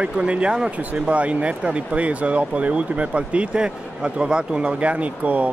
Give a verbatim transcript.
Il Conegliano ci sembra in netta ripresa dopo le ultime partite, ha trovato un organico